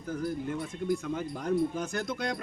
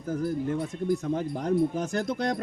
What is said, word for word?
લેવાશે કે ભાઈ સમાજ બહાર મોકલાશે તો કયા